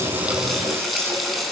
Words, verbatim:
(no speech)